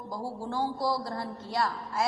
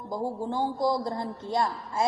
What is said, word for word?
बहुगुणों को ग्रहण किया।